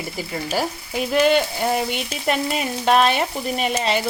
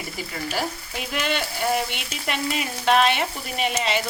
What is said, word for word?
എടുത്തിട്ടുണ്ട്. അപ്പോൾ ഇത് വീട്ടിൽ തന്നെ ഉണ്ടായ പുതിനയില ആയതുകൊണ്ട്